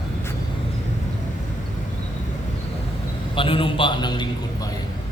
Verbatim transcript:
Panunumpa ng lingkod bayan.